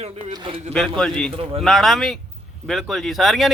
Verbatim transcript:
ਬਿਲਕੁਲ ਜੀ, ਨਾੜਾਂ ਵੀ ਬਿਲਕੁਲ ਜੀ ਸਾਰੀਆਂ